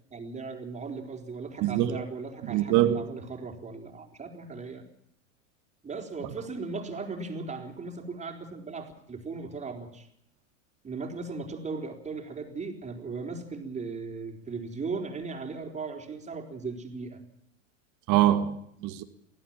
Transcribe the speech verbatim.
على اللعب المعلق قصدي، ولا اضحك على بالظبط. اللعب، ولا اضحك على الحكم اللي بالظبط. عمال يخرف، ولا مش عارف اضحك على ايه يعني. بس هو تفصل من الماتش معاك مفيش متعه. ممكن مثلا اكون قاعد مثلا بلعب في التليفون وبتفرج على الماتش، انما انت مثلا ماتشات دوري الابطال والحاجات دي انا ببقى ماسك ال- التلفزيون عيني عليه اربعة وعشرين ساعه ما بتنزلش دقيقه. اه بالظبط.